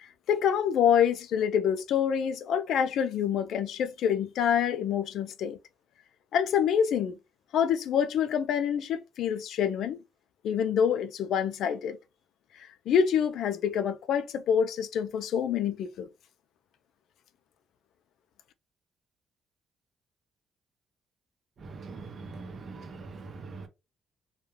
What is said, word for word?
The calm voice, relatable stories, or casual humor can shift your entire emotional state. And it's amazing how this virtual companionship feels genuine, even though it's one sided. YouTube has become a quiet support system for so many people.